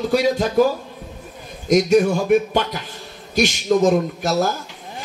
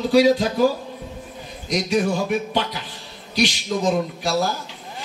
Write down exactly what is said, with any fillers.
কইরা থাকো এই দেহ হবে পাকা কৃষ্ণবরণ কালা